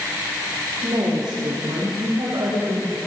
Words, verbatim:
No, actually, you know, we have other